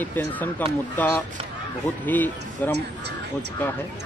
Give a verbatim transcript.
Pension का मुद्दा बहुत ही गर्म हो चुका है।